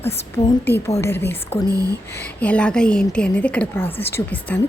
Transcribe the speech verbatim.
ఒక spoon tea powder వేసుకొని ఎలాగ ఏంటి అనేది ఇక్కడ ప్రాసెస్ చూపిస్తాను,